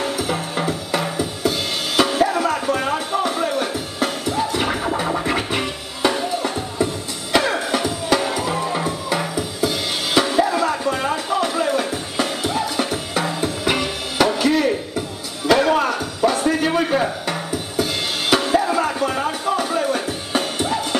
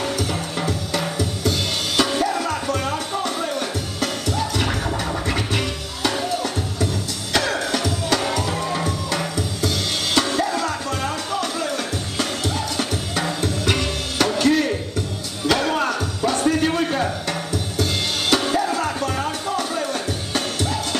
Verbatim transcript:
Выход!